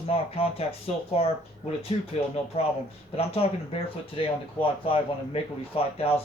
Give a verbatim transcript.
Small contact Silcar with a two pill, no problem. But I'm talking to Barefoot today on the Quad five on a Make Believe five thousand.